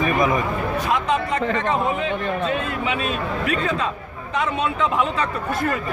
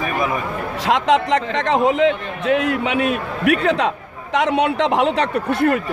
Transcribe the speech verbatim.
সাত আট লাখ টাকা হলে যেই মানে বিক্রেতা তার মনটা ভালো থাকতো, খুশি হইতো।